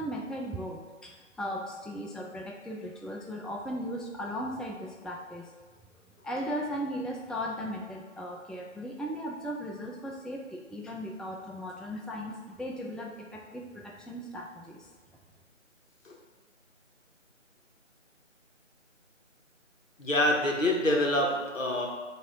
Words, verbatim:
Meccan wrote, herbs, teas, or protective rituals were often used alongside this practice. Elders and healers taught the method uh, carefully and they observed results for safety. Even without modern science, they developed effective protection strategies. Yeah, they did develop uh,